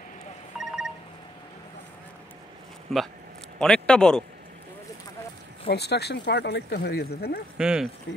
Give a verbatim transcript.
বাহ, অনেকটা বড়। কনস্ট্রাকশন পার্ট অনেকটা হয়ে গেছে, তাই না? হুম।